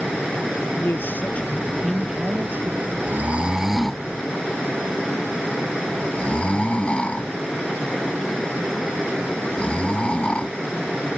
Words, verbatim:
Yes, in honesty,